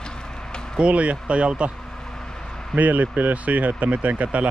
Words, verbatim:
kuljettajalta mielipide siihen, että miten tällä